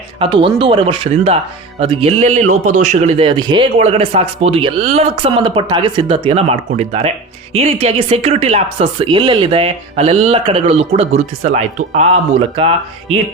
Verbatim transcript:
ಅಥವಾ ಒಂದೂವರೆ ವರ್ಷದಿಂದ ಅದು ಎಲ್ಲೆಲ್ಲಿ ಲೋಪದೋಷಗಳಿದೆ, ಅದು ಹೇಗೆ ಒಳಗಡೆ ಸಾಗಿಸ್ಬೋದು, ಎಲ್ಲದಕ್ಕೆ ಸಂಬಂಧಪಟ್ಟ ಹಾಗೆ ಸಿದ್ಧತೆಯನ್ನು ಮಾಡಿಕೊಂಡಿದ್ದಾರೆ. ಈ ರೀತಿಯಾಗಿ ಸೆಕ್ಯೂರಿಟಿ ಲ್ಯಾಪ್ಸಸ್ ಎಲ್ಲೆಲ್ಲಿದೆ ಅಲ್ಲೆಲ್ಲ ಕಡೆಗಳಲ್ಲೂ ಕೂಡ ಗುರುತಿಸಲಾಯಿತು. ಆ ಮೂಲಕ ಈ